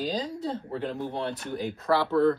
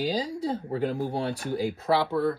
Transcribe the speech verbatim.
And we're going to move on to a proper